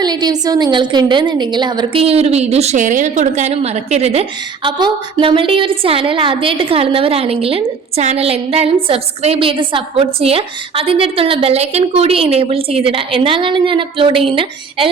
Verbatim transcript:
റിലേറ്റീവ്സോ നിങ്ങൾക്ക് ഉണ്ടെന്നുണ്ടെങ്കിൽ അവർക്ക് ഈ ഒരു വീഡിയോ ഷെയർ ചെയ്ത് കൊടുക്കാനും മറക്കരുത്. അപ്പോൾ നമ്മളുടെ ഈ ഒരു ചാനൽ ആദ്യമായിട്ട് കാണുന്നവരാണെങ്കിൽ ചാനൽ എന്തായാലും സബ്സ്ക്രൈബ് ചെയ്ത് സപ്പോർട്ട് ചെയ്യുക. അതിൻ്റെ അടുത്തുള്ള ബെല്ലൈക്കൺ കൂടി എനേബിൾ ചെയ്തിടുക. എന്നാലാണ് ഞാൻ അപ്ലോഡ് ചെയ്യുന്ന